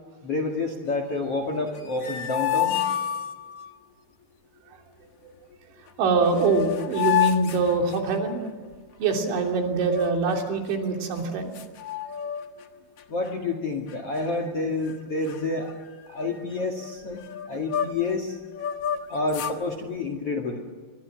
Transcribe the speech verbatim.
beverages that uh, open up open downtown. Uh, oh, you mean the Hop Heaven? Yes, I went there uh, last weekend with some friend. What did you think? I heard there there's a I P S I P S are supposed to be incredible.